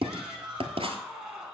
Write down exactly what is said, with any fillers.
(no speech)